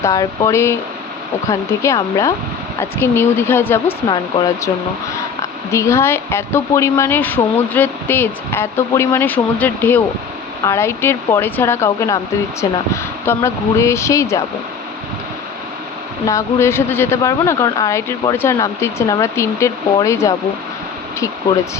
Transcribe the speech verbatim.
তারপরে ওখান থেকে আমরা আজকে নিউ দীঘায় যাব স্নান করার জন্য। দীঘায় এত পরিমাণে সমুদ্রের তেজ, এত পরিমাণে সমুদ্রের ঢেউ, আড়াইটের পরে ছাড়া কাউকে নামতে দিচ্ছে না। তো আমরা ঘুরে এসেই যাব, না ঘুরে এসে তো যেতে পারবো না, কারণ আড়াইটের পরে ছাড়া নামতে দিচ্ছে না। আমরা তিনটের পরে যাব ঠিক করেছি।